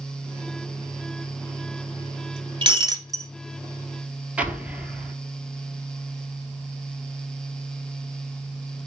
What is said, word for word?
(no speech)